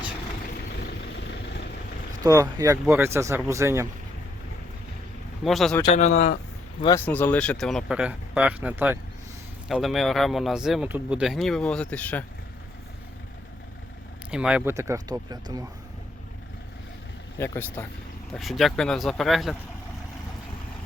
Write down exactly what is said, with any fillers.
хто як бореться з гарбузинням. Можна, звичайно, на весну залишити, воно перепахне, так. Але ми оремо на зиму, тут буде гній вивозити ще. І має бути картопля, тому якось так. Так що дякую за перегляд.